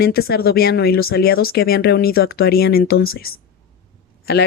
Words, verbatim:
Sardoviano y los aliados que habían reunido actuarían entonces.